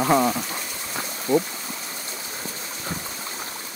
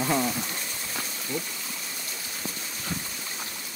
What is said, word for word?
Oop.